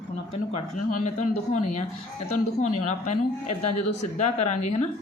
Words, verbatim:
ਹੁਣ ਆਪਾਂ ਇਹਨੂੰ ਕੱਟ ਲੈਣਾ। ਹੁਣ ਮੈਂ ਤੁਹਾਨੂੰ ਦਿਖਾਉਣੀ ਆ, ਮੈਂ ਤੁਹਾਨੂੰ ਦਿਖਾਉਣੀ ਹੁਣ ਆਪਾਂ ਇਹਨੂੰ ਇੱਦਾਂ ਜਦੋਂ ਸਿੱਧਾ ਕਰਾਂਗੇ ਹੈ ਨਾ,